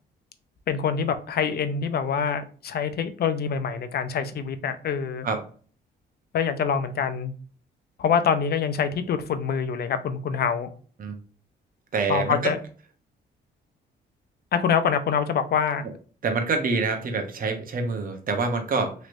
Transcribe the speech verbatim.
เป็นคนที่แบบ high end ที่แบบว่าใช้เทคโนโลยีใหม่ ๆ ในการใช้ชีวิตอะ เออ ครับ ก็อยากจะลองเหมือนกัน เพราะว่าตอนนี้ก็ยังใช้ที่ดูดฝุ่นมืออยู่เลยครับคุณ คุณ House อืม แต่พอ พอจมันก็ ะ อา คุณ House ก่อนครับ คุณ House จะบอกว่า เออ แต่มันก็ดีนะครับที่แบบใช้ ใช้มือ แต่ว่ามันก็